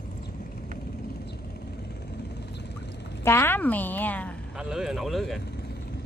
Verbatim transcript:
Cá mè. Cá lưới, nổi lưới kìa.